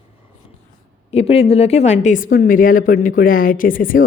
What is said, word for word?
ఇప్పుడు ఇందులోకి one tea spoon మిరియాల పొడిని కూడా యాడ్ చేసేసి